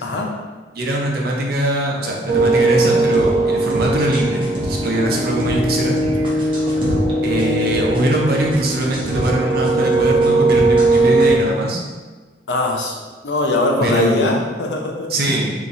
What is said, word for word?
Ah, y era una temática, o sea, la temática era esa, pero el formato era libre, entonces podían hacerlo como ellos quisieran. Eh, hubieron varios que solamente tomaron una hoja de cuaderno, copiaron de Wikipedia y nada más. Ah, no, y ahora con la Pero I A. sí,